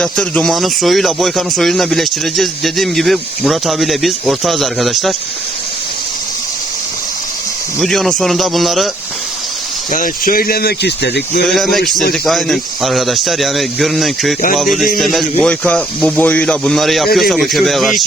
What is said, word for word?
Dumanın soyuyla Boykan'ın soyunu da birleştireceğiz. Dediğim gibi Murat abiyle biz ortağız arkadaşlar. Videonun sonunda bunları yani söylemek istedik. Söylemek istedik, istedik aynen arkadaşlar. Yani görünen köy kılavuz yani istemez. Gibi, Boyka bu boyuyla bunları yapıyorsa bu köpeğe karşı